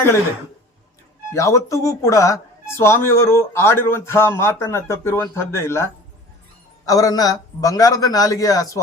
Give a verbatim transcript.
ಯಾವತ್ತಿಗೂ ಕೂಡ ಸ್ವಾಮಿಯವರು ಆಡಿರುವಂತಹ ಮಾತನ್ನ ತಪ್ಪಿರುವಂತಹದ್ದೇ ಇಲ್ಲ. ಅವರನ್ನ ಬಂಗಾರದ ನಾಲಿಗೆಯ